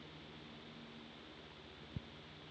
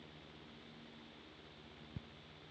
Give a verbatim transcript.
(no speech)